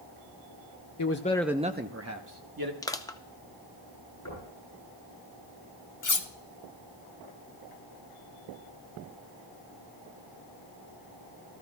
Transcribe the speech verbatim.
It was better than nothing, perhaps. Yet it...